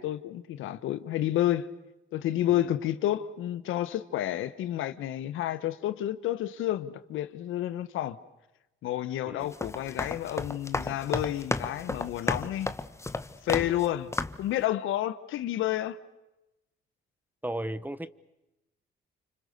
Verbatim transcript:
tôi cũng thỉnh thoảng tôi cũng hay đi bơi. Tôi thấy đi bơi cực kỳ tốt, ừm, cho sức khỏe tim mạch này, hai cho tốt cho rất tốt cho xương, đặc biệt cho dân văn phòng. Ngồi nhiều đau cổ vai gáy mà ông ra bơi một cái mà mùa nóng ấy, phê luôn. Không biết ông có thích đi bơi không? Tôi cũng thích